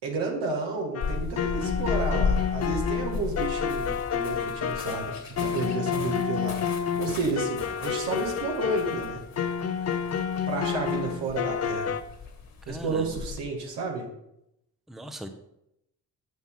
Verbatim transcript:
é grandão, tem muita coisa a explorar lá. Às vezes tem alguns bichinhos que a gente não sabe que deveria sobreviver lá. Ou seja, assim, a gente só não explorou ainda, né? Pra achar a vida fora da Terra. Não explorou o suficiente, sabe? Nossa.